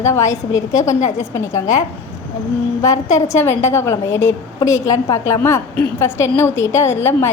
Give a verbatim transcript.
அதான் வாய்ஸ் இப்படி இருக்குது, கொஞ்சம் அட்ஜஸ்ட் பண்ணிக்கோங்க. வறுத்தரைச்ச வெண்டைக்காய் குழம்பு எடி எப்படி வைக்கலான்னு பார்க்கலாமா? ஃபஸ்ட்டு எண்ணெய் ஊற்றிக்கிட்டு அதில் ம